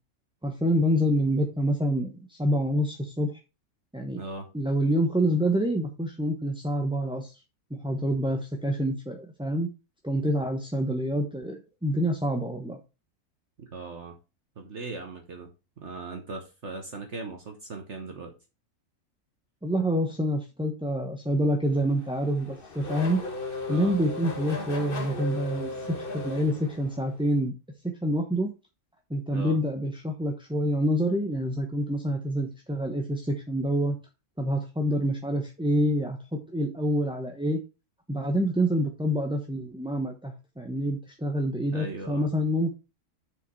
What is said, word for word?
حرفيا بنزل من بيتنا مثلا سبعة ونص الصبح. يعني اه. لو اليوم خلص بدري بخش ممكن الساعة أربعة العصر، محاضرات بقى في سكاشن، في فاهم، في تنطيط على الصيدليات. الدنيا صعبة والله. اه. طب ليه يا عم كده؟ آه انت في سنة كام؟ وصلت سنة كام دلوقتي؟ والله بص، أنا في تالتة صيدلة كده زي ما أنت عارف، بس فاهم اليوم بيكون طويل شوية. إذا كان بقى السكشن تلاقي لي سكشن ساعتين، السكشن لوحده أنت اه. بيبدأ بيشرح لك شوية نظري، يعني إذا كنت مثلا هتنزل تشتغل إيه في السكشن دوت. طب هتحضر مش عارف إيه، هتحط إيه الأول على إيه. بعدين بتنزل بتطبق ده في المعمل تحت، فاهمني، بتشتغل بإيدك، سواء ايوه. مثلا